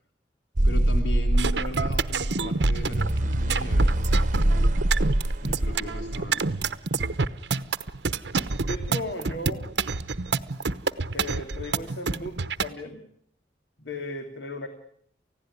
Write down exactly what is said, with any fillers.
Pero también, la verdad, parte de la de hecho, yo eh, traigo ese mood también de tener una